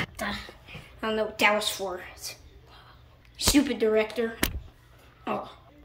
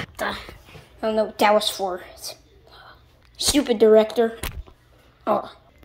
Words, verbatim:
The, I don't know what that was for. Stupid director. Oh.